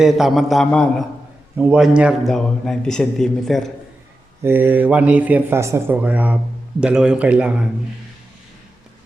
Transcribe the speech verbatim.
Eh, tama-tama, no? Yung one yard daw, ninety centimeter. Eh, one eighty ang taas na to, kaya dalawa yung kailangan.